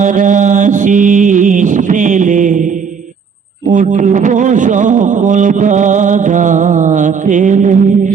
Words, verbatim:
শীষ ফেলে উঠব সকল বাধা ফেলে।